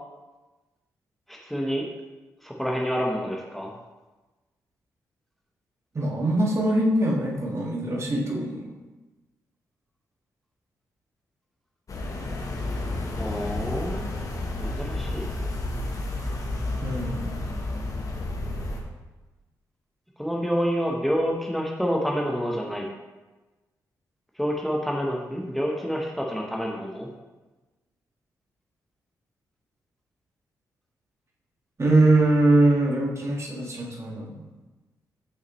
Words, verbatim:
普通にそこら辺にあるものですか？まあ、あんまその辺にはないかな。珍しいと思う。ああ、珍しい。この病院は病気の人のためのものじゃない。病気のための、ん病気の人たちのためのもの。うーん、病気の人たちのための